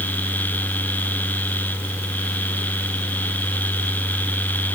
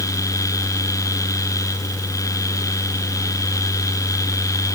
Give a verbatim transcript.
(no speech)